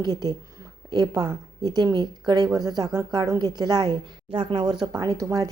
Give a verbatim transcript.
घेते. हे पहा, इथे मी कढईवरचं झाकण काढून घेतलेलं आहे. झाकणावरचं पाणी तुम्हाला